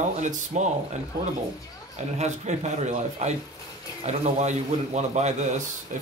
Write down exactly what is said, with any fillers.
And it's small and portable, and it has great battery life. I, I don't know why you wouldn't want to buy this if